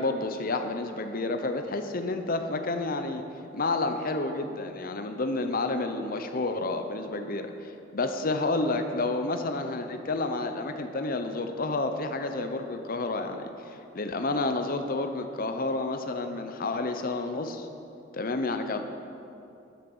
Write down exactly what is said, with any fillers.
برضه سياح بنسبة كبيرة، فبتحس إن أنت في مكان يعني معلم حلو جدا، يعني من ضمن المعالم المشهورة بنسبة كبيرة. بس هقول لك لو مثلا هنتكلم عن الأماكن التانية اللي زرتها، في حاجة زي برج القاهرة يعني. للأمانة أنا زرت برج القاهرة مثلا من حوالي سنة ونص، تمام، يعني كان